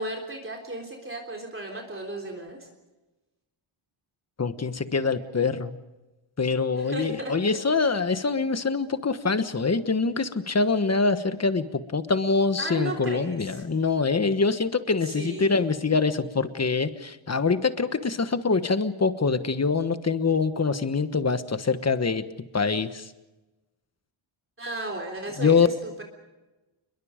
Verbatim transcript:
muerto y ya, ¿quién se queda con ese problema? Todos los demás. ¿Con quién se queda el perro? Pero, oye, oye, eso, eso a mí me suena un poco falso, ¿eh? Yo nunca he escuchado nada acerca de hipopótamos Ah, en ¿no Colombia. crees? No, ¿eh? Yo siento que necesito ir a Sí. investigar eso porque ahorita creo que te estás aprovechando un poco de que yo no tengo un conocimiento vasto acerca de tu país. Ah, bueno, eso Yo, dices tú,